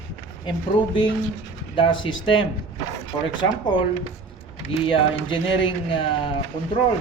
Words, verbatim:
improving the system. For example, the uh, engineering uh, control.